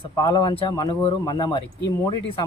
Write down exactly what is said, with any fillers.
పాలవంచ, మనుగూరు, మందమరి ఈ మూడింటికి